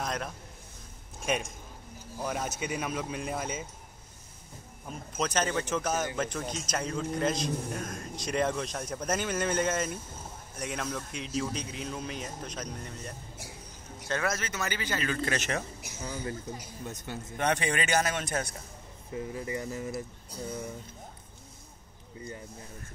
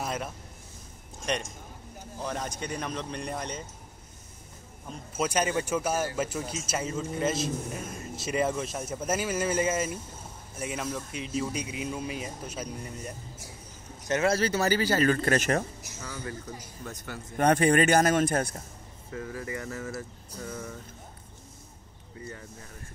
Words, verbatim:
आ रहा खैर। और आज के दिन हम लोग मिलने वाले हम बहुत सारे बच्चों का बच्चों की चाइल्डहुड क्रश श्रेया घोषाल से, पता नहीं मिलने मिलेगा या नहीं, लेकिन हम लोग की ड्यूटी ग्रीन रूम में ही है तो शायद मिलने मिल जाए। सरफराज भाई तुम्हारी भी चाइल्डहुड क्रश है? हाँ बिल्कुल, बचपन से। तुम्हारा फेवरेट गाना कौन सा है उसका? फेवरेट गाना मेरा याद नहीं आ रहा।